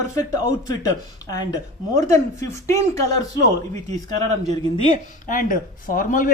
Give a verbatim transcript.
Perfect outfit and more than fifteen colours లో ఇవి తీసుకురావడం జరిగింది. And formal